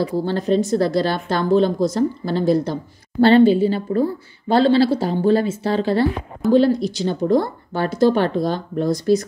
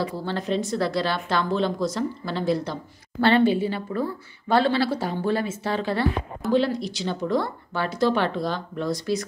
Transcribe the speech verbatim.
మన ఫ్రెండ్స్ దగ్గర తాంబూలం కోసం మనం వెళ్తాం. మనం వెళ్ళినప్పుడు వాళ్ళు మనకు తాంబూలం ఇస్తారు కదా. తాంబూలం ఇచ్చినప్పుడు వాటితో పాటుగా బ్లౌజ్ పీస్